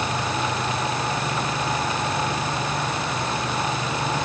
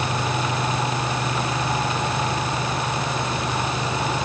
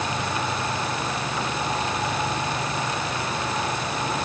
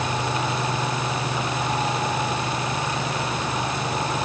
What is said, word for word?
(no speech)